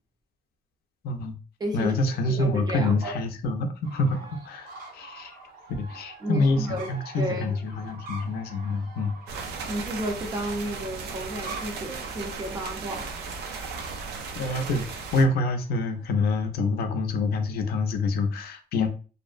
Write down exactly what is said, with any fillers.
嗯，没有，这纯属我个人猜测。对，这么一想，看确实感觉好像挺挺那什么的。嗯，你是说去当那个狗仔去写去写八卦？呃，对，我以后要是可能走不到工作，我干脆去当这个就编